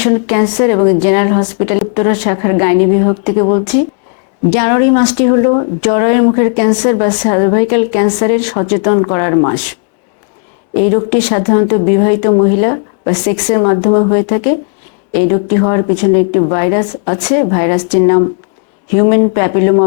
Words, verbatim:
Cancer এবং general hospital Uttara শাখার gynae বিভাগ থেকে বলছি। জানুয়ারি মাসটি হলো জরায়ুর মুখের ক্যান্সার বা সার্ভাইকাল ক্যান্সারের সচেতন করার মাস। এই রোগটি সাধারণত বিবাহিত মহিলা বা সেক্সের মাধ্যমে হয়ে থাকে। এই রোগটি হওয়ার পিছনে একটি ভাইরাস আছে, ভাইরাসটির নাম হিউম্যান প্যাপিলোমা